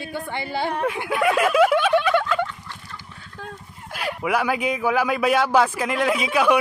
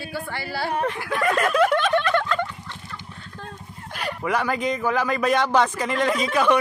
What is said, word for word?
Because I love her. Wala may wala may bayabas kanila lagi ka.